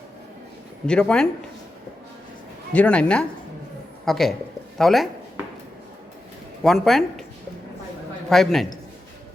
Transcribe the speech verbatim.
Zero point zero nine না? ওকে, তাহলে one point five nine.